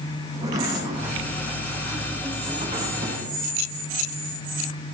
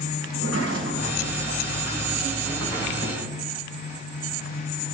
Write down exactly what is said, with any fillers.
(no speech)